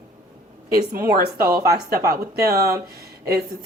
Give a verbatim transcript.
It's more so if I step out with them, it's